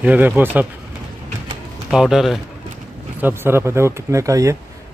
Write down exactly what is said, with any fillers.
ये देखो सब पाउडर है, सब सरफ है। देखो कितने का ये